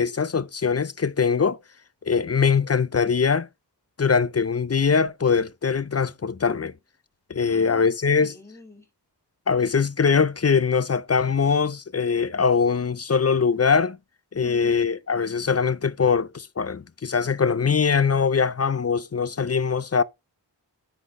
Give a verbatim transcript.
estas opciones que tengo, eh, me encantaría durante un día poder teletransportarme. Eh, a veces, Okey. a veces creo que nos atamos eh, a un solo lugar, Ujú, eh, a veces solamente por, pues, por quizás economía, no viajamos, no salimos